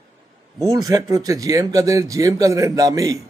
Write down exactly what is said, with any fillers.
মূল ফ্যাক্টর হচ্ছে G M কাদের G M কাদেরের নামেই